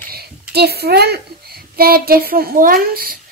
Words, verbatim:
different. They're different ones.